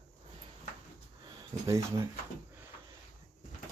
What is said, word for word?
the basement.